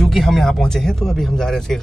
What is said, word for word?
क्योंकि हम यहाँ पहुंचे हैं तो अभी हम जा रहे हैं